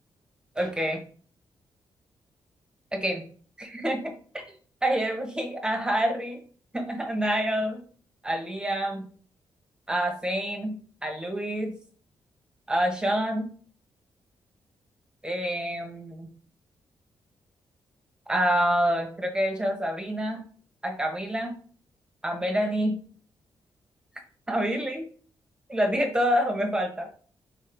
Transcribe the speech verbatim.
Ok, ok. Ayer vi a Harry, a Niall, a Liam, a Zane, a Luis, a Sean, em, a, creo que he dicho a Sabrina, a Camila, a Melanie, a Billy. ¿Las dije todas o me falta?